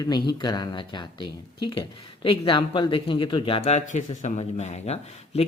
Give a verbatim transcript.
नहीं कराना चाहते हैं। ठीक है, तो एग्जाम्पल देखेंगे तो ज़्यादा अच्छे से समझ में आएगा। लेकिन